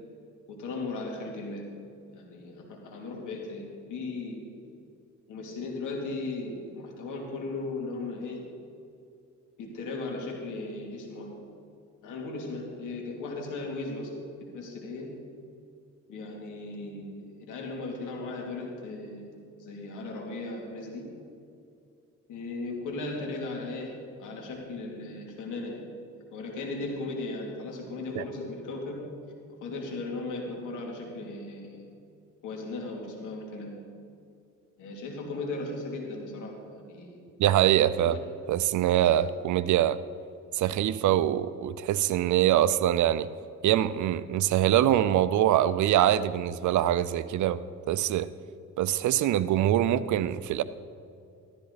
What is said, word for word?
وتنمر على خلق الله. يعني هنروح بعيد ليه؟ في ممثلين دلوقتي محتواهم كله ان هم ايه، بيتريقوا على شكل جسم واحد. هنقول اسمها إيه، واحده اسمها لويز مثلا، بتمثل ايه يعني. العيال اللي هم بيطلعوا معاها دولت آه، زي علي ربيع والناس دي، آه، كلها تريقة على ايه، على شكل الفنانة دي. ولكن دي الكوميديا يعني، خلاص الكوميديا خلصت من الكوكب، ما فاضلش غير ان هم يتنمروا على شكل آه، وزنها وجسمها والكلام ده. يعني شايفها كوميديا رخيصة جدا بصراحة يعني. دي حقيقة فعلا، تحس إن هي كوميديا سخيفة و... وتحس إن هي أصلا يعني هي م... م- مسهلة لهم الموضوع، أو هي عادي بالنسبة لها حاجة زي كده. تحس بس تحس إن الجمهور ممكن في